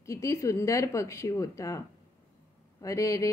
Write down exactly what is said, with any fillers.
किती सुंदर पक्षी होता. अरे रे